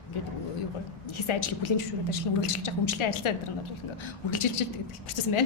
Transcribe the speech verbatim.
Ингээд их сайжлыг бүлийн зөвшөөрөлд ажиллана, үргэлжлүүлж явах, хөгжлийн арилцаа гэдэг нь бол ингээд үргэлжлүүлж процесс байна.